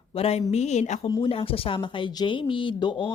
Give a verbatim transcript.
What I mean, ako muna ang sasama kay Jamie doon